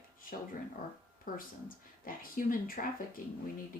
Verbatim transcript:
children or persons. That human trafficking we need to